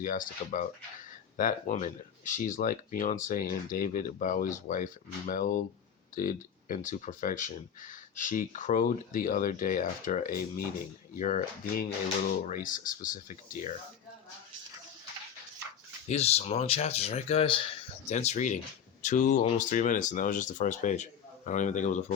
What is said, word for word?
enthusiastic about. That woman, she's like Beyonce and David Bowie's wife, melded into perfection. She crowed the other day after a meeting, "You're being a little race-specific, dear." These are some long chapters, right, guys? Dense reading. Two, almost three minutes, and that was just the first page. I don't even think it was a full